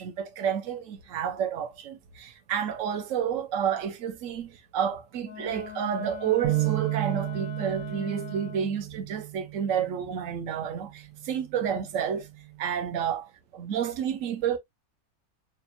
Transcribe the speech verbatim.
option, but currently we have that options. And also, uh, if you see, uh, people like uh, the old soul kind of people previously, they used to just sit in their room and uh, you know sing to themselves. And uh, mostly people